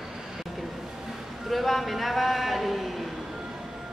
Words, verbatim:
Trobava, menava i